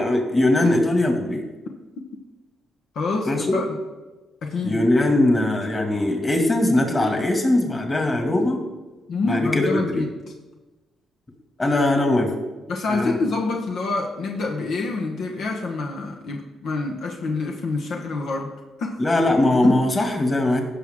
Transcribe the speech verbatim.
يونان ايطاليا ولا خلاص ماشي. اتفقنا. اكيد. يونان آه، يعني ايثنز، نطلع على ايثنز بعدها روما مم، بعد بعد كده كده مدريد. مدريد. انا انا موافق. بس عايزين انا نظبط اللي هو نبدأ بإيه وننتهي بإيه عشان ما يبقى ما نبقاش بنلف من الشرق للغرب. لا لا، ما هو ما هو صح زي ما